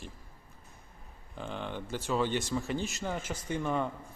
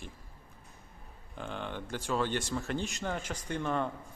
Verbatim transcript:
Для цього є механічна частина